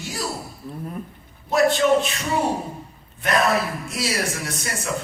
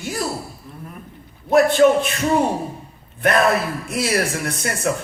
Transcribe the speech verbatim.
you, mm-hmm. what your true value is in the sense of